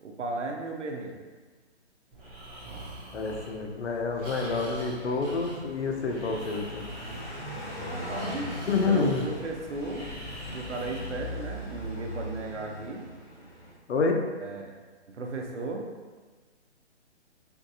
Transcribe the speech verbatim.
O Palermo e o Berlim. É, sim, é os melhores de todos. E eu sei qual seja o time. O professor, o cara é esperto, né? Ninguém pode negar aqui. Oi? É, o professor.